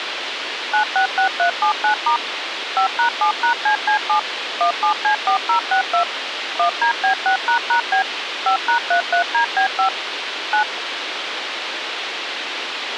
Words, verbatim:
(no speech)